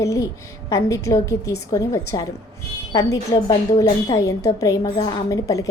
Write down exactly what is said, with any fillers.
వెళ్ళి పందిట్లోకి తీసుకొని వచ్చారు. పందిట్లో బంధువులంతా ఎంతో ప్రేమగా ఆమెను పలికారు.